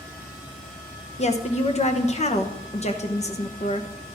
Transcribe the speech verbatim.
Yes, but you were driving cattle, objected Missus McClure.